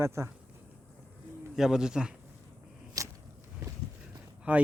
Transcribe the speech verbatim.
या बाजूचा